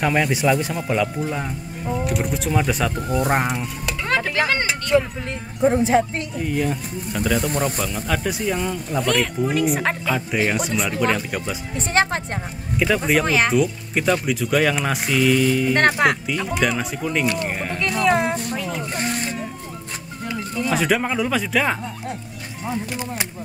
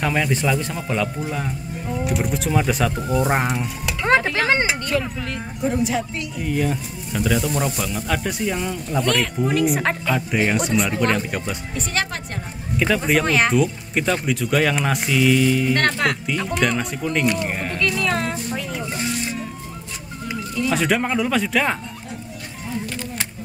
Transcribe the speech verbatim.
Sama yang di Selawi sama balap pulang. Oh. Di Brebes cuma ada satu orang. Tapi yang jual beli gorong jati. Iya. Dan ternyata murah banget. Ada sih yang delapan ribu, ada yang sembilan ribu, ada yang tiga belas. Isinya apa aja, Kang? Kita beli yang uduk, ya? Kita beli juga yang nasi putih dan nasi kuning ya. Ini ya. Oh, ini udah. Mas Yuda makan dulu, Mas Yuda.